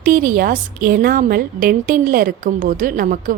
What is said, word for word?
bacterias enamel டென்டினில் இருக்கும்போது நமக்கு